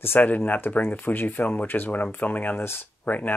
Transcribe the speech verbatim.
decided not to bring the Fujifilm, which is what I'm filming on this right now.